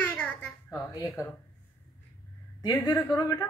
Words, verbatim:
हाँ ये करो, धीरे धीरे करो बेटा।